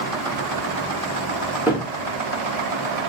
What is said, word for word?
(no speech)